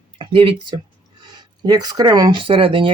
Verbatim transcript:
Дивіться, як з кремом всередині.